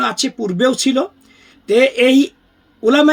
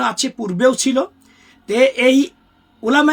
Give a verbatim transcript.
আছে, পূর্বেও ছিল। তে এই উলামা